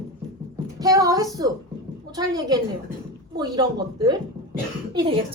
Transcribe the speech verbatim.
대화 횟수 뭐 잘 얘기했네요. 뭐 이런 것들이 되겠죠.